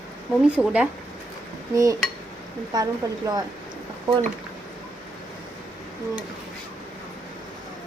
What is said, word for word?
โมมีสูตรนะนี่น้ำปลาลงไปเรียบร้อยคนนี่